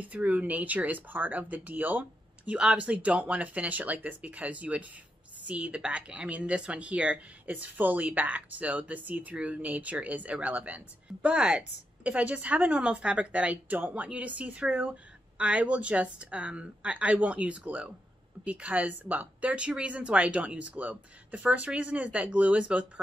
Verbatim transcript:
through nature is part of the deal. You obviously don't want to finish it like this because you would see the backing. I mean, this one here is fully backed, so the see-through nature is irrelevant. But if I just have a normal fabric that I don't want you to see through, I will just, um, I, I won't use glue because, well, there are two reasons why I don't use glue. The first reason is that glue is both